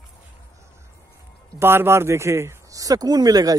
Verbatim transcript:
बार बार देखें, सुकून मिलेगा।